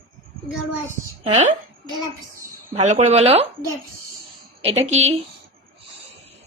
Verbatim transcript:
হ্যাঁ ভালো করে বলো, এটা কি?